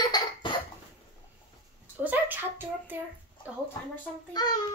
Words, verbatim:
Was there a trapdoor up there the whole time or something? Um.